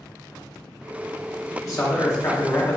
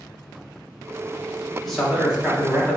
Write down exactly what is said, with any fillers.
Saudara sekalian,